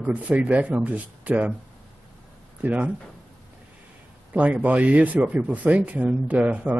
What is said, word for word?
Good feedback, and I'm just, uh, you know, playing it by ear, see what people think, and uh,